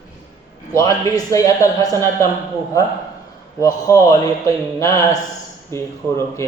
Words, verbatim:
wa adli sayyi'atal hasanatan tamhuha wa khaliqin nas bi khuluqin